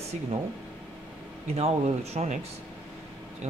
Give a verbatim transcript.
signal in our electronics,